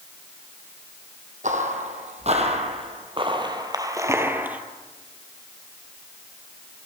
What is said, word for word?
(no speech)